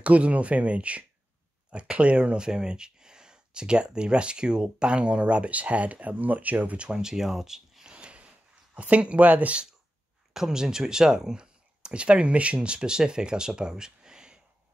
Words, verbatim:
good enough image, a clear enough image to get the reticule bang on a rabbit's head at much over twenty yards. I think where this comes into its own, it's very mission specific, I suppose.